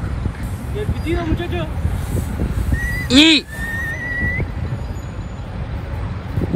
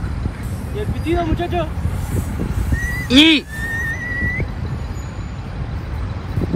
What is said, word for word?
Y el pitido, muchachos. Y